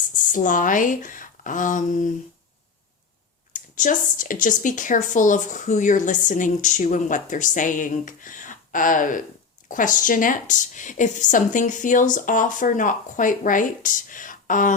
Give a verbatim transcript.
sly. Um, just, just be careful of who you're listening to and what they're saying. Uh, question it. If something feels off or not quite right, um,